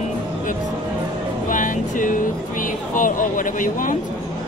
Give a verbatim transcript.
Oops. One, two, three, four, or whatever you want.